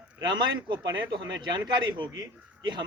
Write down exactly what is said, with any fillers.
रामायण को पढ़ें तो हमें जानकारी होगी कि हम